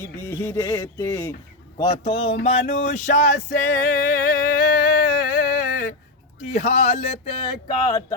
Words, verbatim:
বিহিরেতে কত মানুষ আছে কি হালতে কাটা